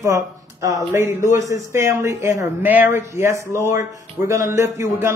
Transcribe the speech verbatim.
for uh, Lady Lewis's family and her marriage. Yes, Lord, we're going to lift you. We're going to